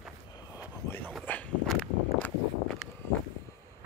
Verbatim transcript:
(no speech)